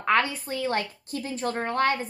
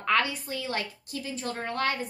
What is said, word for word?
Obviously, like, keeping children alive is